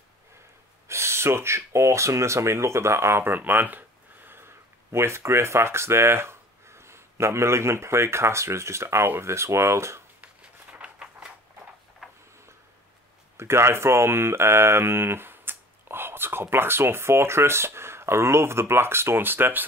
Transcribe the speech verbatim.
such awesomeness. I mean, look at that Aberrant Man with Greyfax there. That Malignant Plaguecaster is just out of this world. The guy from um, oh, what's it called? Blackstone Fortress. I love the Blackstone Steps.